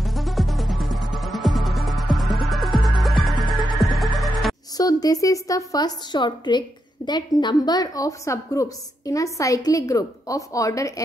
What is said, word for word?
So this is the first short trick, that number of subgroups in a cyclic group of order